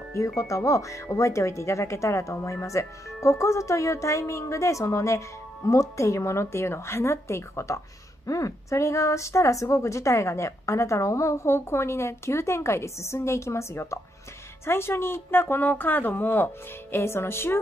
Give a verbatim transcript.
いうことを覚えておいていただけたらと思います。ここぞというタイミングでそのね、持っているものっていうのを放っていくこと。うん。それがしたらすごく事態がね、あなたの思う方向にね、急展開で進んでいきますよと。最初に言ったこのカードも、えー、その収